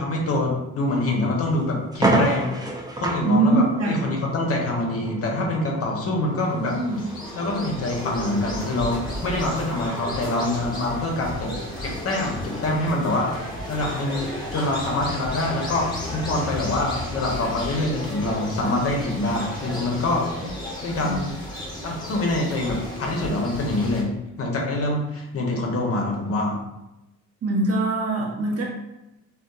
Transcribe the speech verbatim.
ทำให้ตัวดูเหมือนหินมันต้องดูแบบแข็งแรงคนอื่นมองแล้วแบบไอ้คนนี้เขาตั้งใจทำมันดีแต่ถ้าเป็นการต่อสู้มันก็เหมือนแบบแล้วก็มีใจฟังเหมือนแบบคือเราไม่ได้มาเพื่อทำอะไรเขาแต่เรามาเพื่อการเก็บแต้มเก็บแต้มให้มันแบบว่าระดับนึงจนเราสามารถชนะได้แล้วก็ทุกคนไปแบบว่าระดับต่อไปเรื่อยๆจนถึงเราสามารถได้ถึงได้คือมันก็เป็นการซึ่งเป็นในตัวเองแบบอันที่สุดแล้วมันเป็นอย่างนี้เลยหลังจากได้เริ่มเรียนเทควันโดมาผมว่ามันก็มันก็